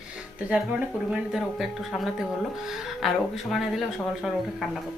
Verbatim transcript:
তো যার কারণে কুড়ি মিনিট ধরে ওকে একটু সামলাতে হলো। আর ওকে সময় না দিলে সকাল সকাল উঠে কান্না করতো।